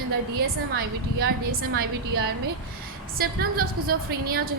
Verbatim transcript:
in the D S M I we T R D S M I we T R में symptoms of schizophrenia जो